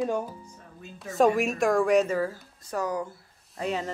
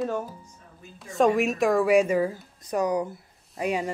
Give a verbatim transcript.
You know, sa winter, sa winter weather. weather. So, ayan.